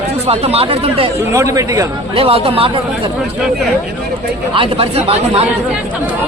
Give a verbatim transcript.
వాళ్ళతో మాట్లాడుతుంటే నోట్లు పెట్టి వాళ్ళతో మాట్లాడుతుంటారు ఆయన పరిస్థితి బాగా మాట్లాడుతుంది.